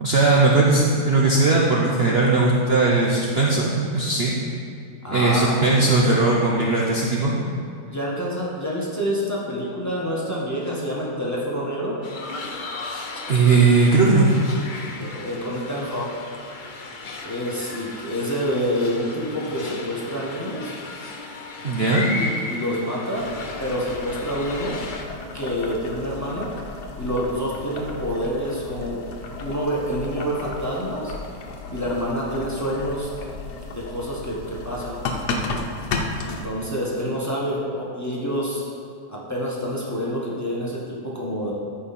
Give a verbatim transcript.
O sea, me parece de lo que sea, por lo general me gusta el suspenso, eso sí. Eh, Ah, suspenso, terror con películas de ese tipo. ¿ya alcanza, ya viste esta película? No es tan vieja, se llama El teléfono negro, Eh, creo que no. eh, con Ethan Hawke. Es, es de un tipo que secuestra niños ¿Ya? y, y los mata, pero secuestra a uno que tiene una hermana y los dos tienen poderes, como uno ve, el niño ve fantasmas y la hermana tiene sueños de cosas que, que pasan. Entonces él no sabe y ellos apenas están descubriendo que tienen ese tipo como